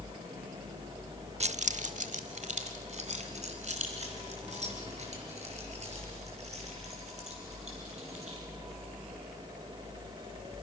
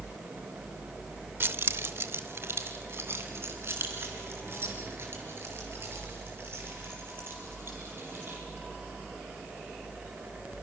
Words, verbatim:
(no speech)